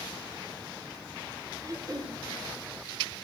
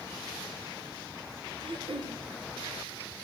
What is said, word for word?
(no speech)